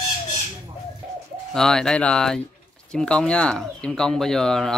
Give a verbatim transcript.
Rồi đây là chim công nha. Chim công bây giờ